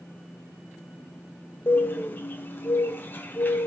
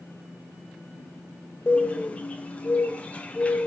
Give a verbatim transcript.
(no speech)